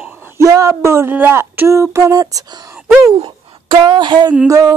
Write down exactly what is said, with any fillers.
Your booty like two planets. Woo! Go ahead and go.